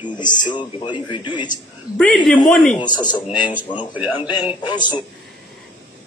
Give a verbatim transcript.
do the sale, because if you do it, bring the money. All sorts of names, monopoly, and then also